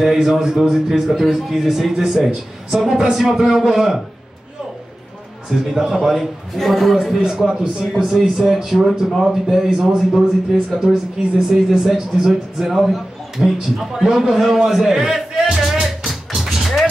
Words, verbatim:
dez, onze, doze, treze, quatorze, quinze, dezesseis, dezessete. Só mão pra cima pro Leão Gohan. Vocês me dão trabalho, hein? um, dois, três, quatro, cinco, seis, sete, oito, nove, dez, onze, doze, treze, quatorze, quinze, dezesseis, dezessete, dezoito, dezenove, vinte. Leão Gohan um a zero.